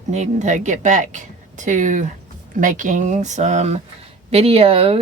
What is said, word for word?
needing to get back to making some videos.